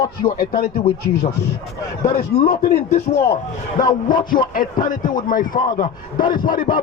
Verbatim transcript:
your eternity with Jesus. There is nothing in this world that watch your eternity with my Father. That is why the Bible